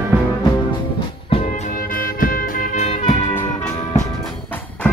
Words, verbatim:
(no speech)